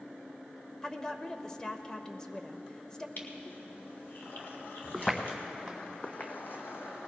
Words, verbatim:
Having got rid of the staff captain's widow, step...